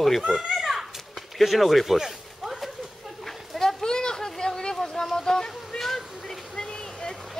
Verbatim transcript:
Ο γρίφος. Ποιος είναι ο γρίφος? Ρε, πού είναι ο γρίφος, γαμώτο?